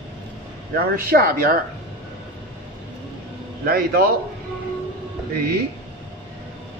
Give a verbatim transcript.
然后下边来一刀，哎，